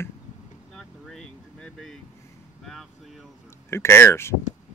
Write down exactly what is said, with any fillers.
Not the rings, it may be valve seals or... Who cares?